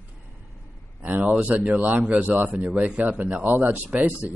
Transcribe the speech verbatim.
and all of a sudden your alarm goes off and you wake up, and all that space that